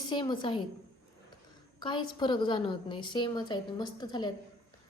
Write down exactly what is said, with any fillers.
सेमच आहेत, काहीच फरक जाणवत नाही, सेमच आहेत, मस्त झाल्यात.